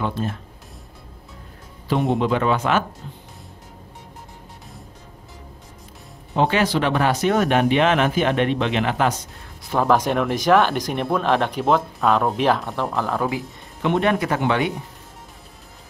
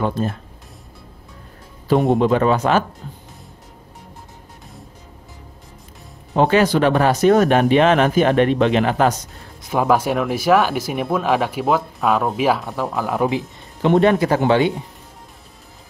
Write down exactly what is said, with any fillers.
slotnya. Tunggu beberapa saat. Oke, sudah berhasil dan dia nanti ada di bagian atas. Setelah bahasa Indonesia, di sini pun ada keyboard Arabiyah atau Al-Arabi. Kemudian kita kembali.